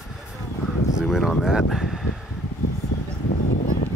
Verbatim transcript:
Zoom in on that.